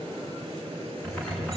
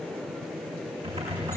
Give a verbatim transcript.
(no speech)